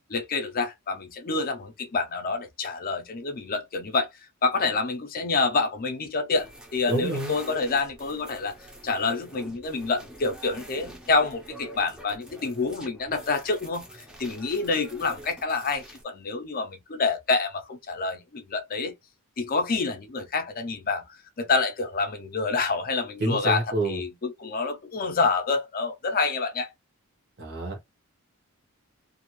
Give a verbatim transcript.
liệt kê được ra và mình sẽ đưa ra một cái kịch bản nào đó để trả lời cho những cái bình luận kiểu như vậy. Và có thể là mình cũng sẽ nhờ vợ của mình đi cho tiện, thì, ờ, nếu như cô ấy có thời gian thì cô ấy có thể là trả lời giúp mình những cái bình luận kiểu kiểu như thế, theo một cái kịch bản và những cái tình huống mà mình đã đặt ra trước, đúng không? Thì mình nghĩ đây cũng là một cách khá là hay, chứ còn nếu như mà mình cứ để kệ mà không trả lời những bình luận đấy ấy, thì có khi là những người khác người ta nhìn vào, người ta lại tưởng là mình lừa đảo hay là mình Chính lùa xác gạt thật luôn. thì cuối cùng nó nó cũng dở cơ. Đó, rất hay nha bạn nha. Đó.